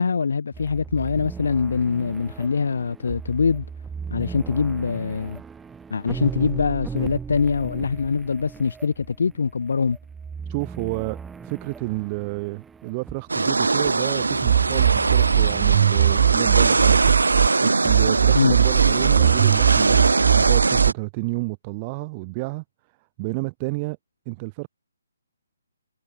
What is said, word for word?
ولا هيبقى في حاجات معينة مثلا بن... بنخليها ت- تبيض علشان تجيب آه، علشان تجيب بقى سلالات تانية، ولا احنا هنفضل بس نشتري كتاكيت ونكبرهم؟ شوف، هو فكرة ال- اللي هو فراخ البيض وكده ده بيزنس خالص مختلف عن ال- اللي انا بقول لك عليه. الفراخ اللي انا بقول لك عليها دي اللحم بس، بتقعد خمسة وتلاتين يوم وتطلعها وتبيعها. بينما التانية انت الفرخ